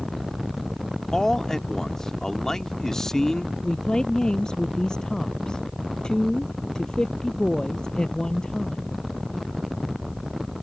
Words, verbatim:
All at once, a light is seen. We played games with these tops, two to fifty boys at one time.